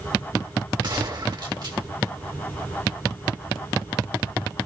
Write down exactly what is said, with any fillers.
(no speech)